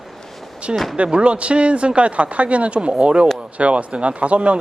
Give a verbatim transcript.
칠 인승. 근데 물론 칠 인승까지 다 타기는 좀 어려워요. 제가 봤을 때 한 다섯 명